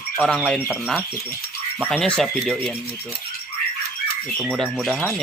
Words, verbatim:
orang lain ternak gitu, makanya saya videoin gitu. Itu mudah-mudahan